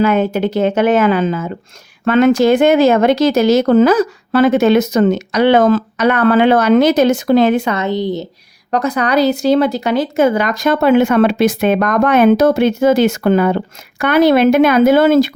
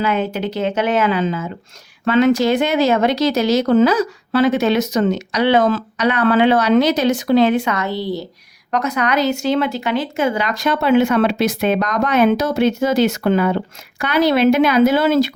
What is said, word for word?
ఇతడి కేకలే అని అన్నారు. మనం చేసేది ఎవరికీ తెలియకున్నా మనకు తెలుస్తుంది. అలా అలా మనలో అన్నీ తెలుసుకునేది సాయియే. ఒకసారి శ్రీమతి కనిత్క ద్రాక్ష పండ్లు సమర్పిస్తే బాబా ఎంతో ప్రీతితో తీసుకున్నారు. కానీ వెంటనే అందులో నుంచి